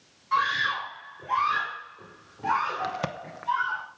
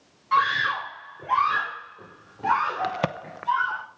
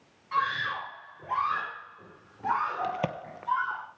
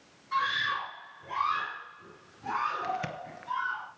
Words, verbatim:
(no speech)